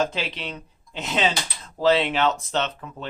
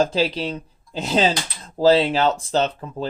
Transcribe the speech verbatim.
taking and laying out stuff completely.